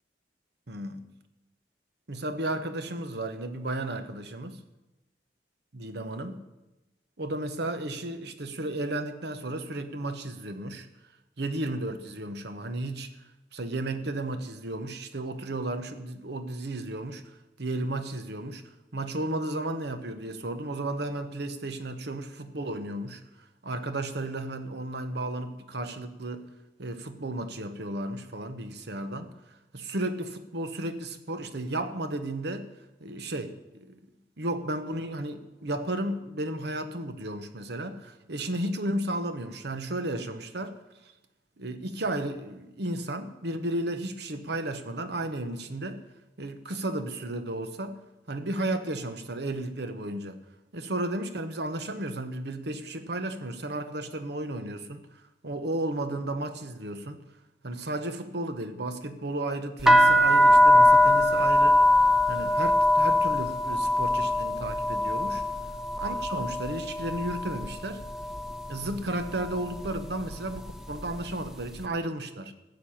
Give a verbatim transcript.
Hmm. Mesela bir arkadaşımız var, yine bir bayan arkadaşımız, Didem Hanım. O da mesela eşi işte süre evlendikten sonra sürekli maç izliyormuş. yedi yirmi dört izliyormuş ama hani hiç, mesela yemekte de maç izliyormuş. İşte oturuyorlarmış, o di- o dizi izliyormuş. Diğeri maç izliyormuş. Maç olmadığı zaman ne yapıyor diye sordum. O zaman da hemen PlayStation açıyormuş, futbol oynuyormuş. Arkadaşlarıyla hemen online bağlanıp bir karşılıklı e, futbol maçı yapıyorlarmış falan bilgisayardan. Sürekli futbol, sürekli spor, işte yapma dediğinde e, şey yok ben bunu hani yaparım, benim hayatım bu diyormuş mesela. Eşine hiç uyum sağlamıyormuş. Yani şöyle yaşamışlar. E, iki ayrı insan birbiriyle hiçbir şey paylaşmadan aynı evin içinde e, kısa da bir sürede olsa hani bir hayat yaşamışlar evlilikleri boyunca. E sonra demiş ki hani biz anlaşamıyoruz. Hani biz birlikte hiçbir şey paylaşmıyoruz. Sen arkadaşlarınla oyun oynuyorsun. O, o olmadığında maç izliyorsun. Hani sadece futbolu değil, basketbolu ayrı, tenisi ayrı, işte masa tenisi ayrı. Yani her her türlü e, spor çeşidini takip ediyormuş. Anlaşamamışlar, ilişkilerini yürütememişler. E, Zıt karakterde olduklarından mesela bu konuda anlaşamadıkları için ayrılmışlar.